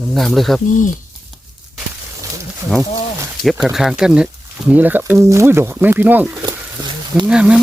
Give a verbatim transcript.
งามเลยครับนี่เอาเก็บข้างๆกันเนี่ยนี่แหละครับอุ้ยดอกแม่พี่น้องงามงาม